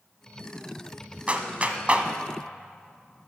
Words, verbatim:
(no speech)